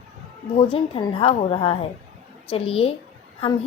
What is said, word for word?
भोजन ठंडा हो रहा है, चलिए हम ही